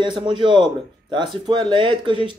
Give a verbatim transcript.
essa mão de obra, tá? Se for elétrico, a gente